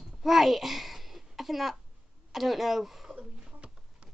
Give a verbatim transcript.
Right, I think that, I don't know.